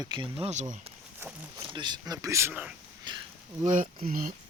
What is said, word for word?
Яка назва? Десь написано.